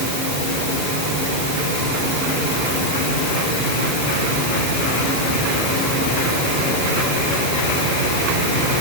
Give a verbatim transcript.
(no speech)